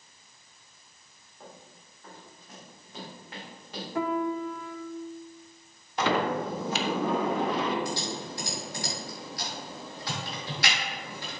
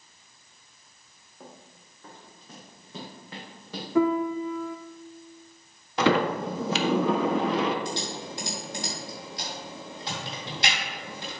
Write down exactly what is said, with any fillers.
(no speech)